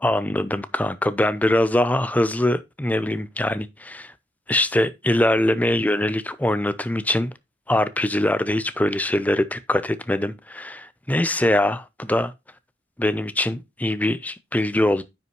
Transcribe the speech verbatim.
Anladım kanka. Ben biraz daha hızlı ne bileyim yani işte ilerlemeye yönelik oynatım için R P G'lerde hiç böyle şeylere dikkat etmedim. Neyse ya bu da benim için iyi bir bilgi oldu.